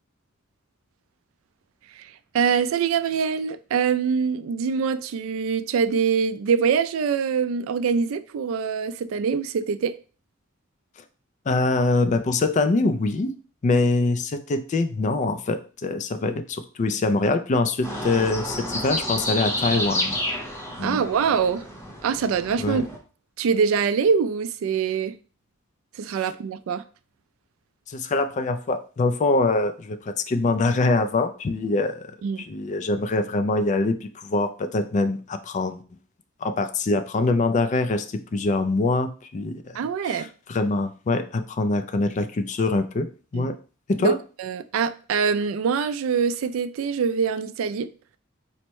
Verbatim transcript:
Euh, salut Gabriel. Euh, dis-moi, tu, tu as des, des voyages euh, organisés pour euh, cette année ou cet été? Euh, ben pour cette année, oui, mais cet été, non, en fait. Euh, ça va être surtout ici à Montréal. Puis là, ensuite, euh, cet hiver, je pense aller à Taïwan. Ah, Hmm, waouh! Ah, ça doit être vachement. ouais. Tu es déjà allé ou c'est... Ce sera la première fois? Ce serait la première fois. Dans le fond, euh, je vais pratiquer le mandarin avant, puis, euh, Mm. puis euh, j'aimerais vraiment y aller, puis pouvoir peut-être même apprendre, en partie apprendre le mandarin, rester plusieurs mois, puis euh, Ah ouais. vraiment, ouais, apprendre à connaître la culture un peu. Ouais. Et Donc, toi? euh, ah, euh, moi, je, cet été, je vais en Italie.